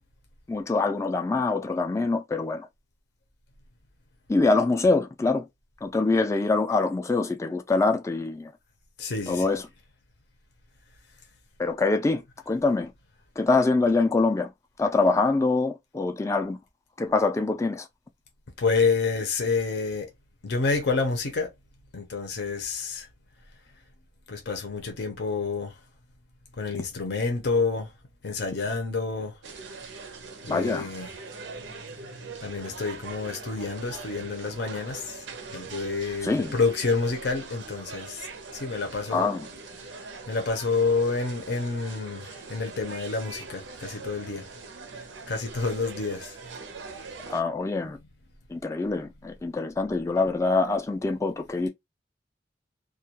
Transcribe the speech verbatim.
Muchos, algunos dan más, otros dan menos, pero bueno. Y ve a los museos, claro. No te olvides de ir a, lo- a los museos si te gusta el arte y Sí, sí, todo sí. eso. Pero ¿qué hay de ti? Cuéntame. ¿Qué estás haciendo allá en Colombia? ¿Estás trabajando o tienes algún... ¿Qué pasatiempo tienes? Pues eh, yo me dedico a la música, entonces pues paso mucho tiempo con el instrumento, ensayando. Vaya, eh, También estoy como estudiando, estudiando en las mañanas algo de sí. producción musical, entonces sí, me la paso, Ah, me la paso en, en, en el tema de la música casi todo el día, casi todos los días. ah, oye, increíble, eh, interesante. Yo la verdad hace un tiempo toqué